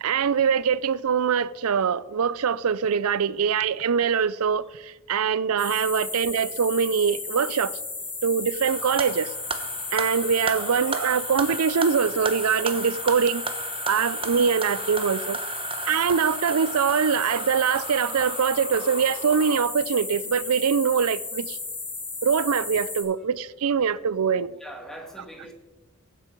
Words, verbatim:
and we were getting so much uh, workshops also regarding A I, M L also, and I have attended so many workshops to different colleges. And we have won uh, competitions also regarding this coding, uh, me and our team also. And after this all, at the last year after our project also, we had so many opportunities, but we didn't know like which roadmap we have to go, which stream we have to go in. Yeah, that's the biggest.